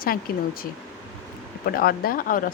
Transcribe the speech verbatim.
ଛାଙ୍କି ନେଉଛି। ଏପଟେ ଅଦା ଆଉ